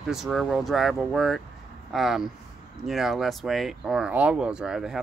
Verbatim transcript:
this rear wheel drive will work. Um, you know, less weight, or all wheel drive. They have